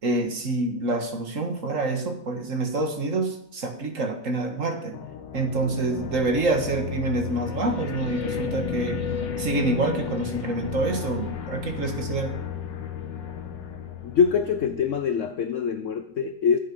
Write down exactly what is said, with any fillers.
Eh, si la solución fuera eso, pues en Estados Unidos se aplica la pena de muerte. Entonces debería ser crímenes más bajos, ¿no? Y resulta que siguen igual que cuando se implementó esto. ¿A qué crees que se debe? Yo cacho que el tema de la pena de muerte es